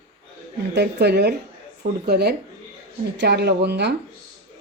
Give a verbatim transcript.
नंतर colour, food colour आणि चार लवंगा